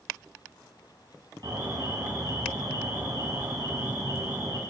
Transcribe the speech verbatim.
(no speech)